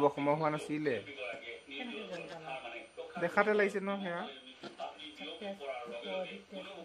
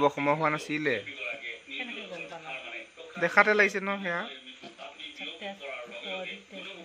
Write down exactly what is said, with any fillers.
সময় হোৱা নাছিলে দেখাতে লাগিছে ন হেয়া